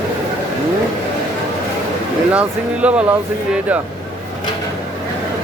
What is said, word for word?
লাল চিংড়ি লবা, লাল চিংড়ি এটা